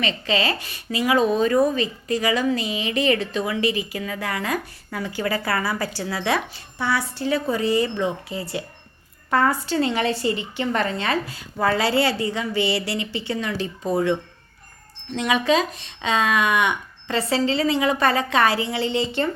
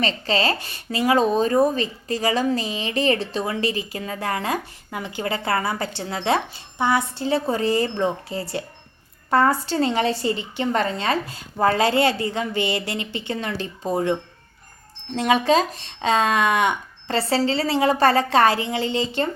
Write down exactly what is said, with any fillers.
ഒക്കെ നിങ്ങൾ ഓരോ വ്യക്തികളും നേടിയെടുത്തുകൊണ്ടിരിക്കുന്നതാണ് നമുക്കിവിടെ കാണാൻ പറ്റുന്നത്. പാസ്റ്റിലെ കുറേ ബ്ലോക്കേജ്, പാസ്റ്റ് നിങ്ങളെ ശരിക്കും പറഞ്ഞാൽ വളരെയധികം വേദനിപ്പിക്കുന്നുണ്ട്. ഇപ്പോഴും നിങ്ങൾക്ക് പ്രസൻറ്റിൽ നിങ്ങൾ പല കാര്യങ്ങളിലേക്കും